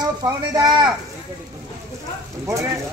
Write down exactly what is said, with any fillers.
पाउने दा